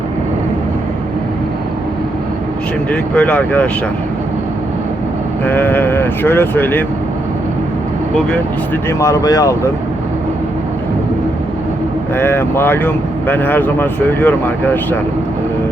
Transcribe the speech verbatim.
Şimdilik böyle arkadaşlar. Ee, şöyle söyleyeyim. Bugün istediğim arabayı aldım. Ee, malum ben her zaman söylüyorum arkadaşlar. Ee,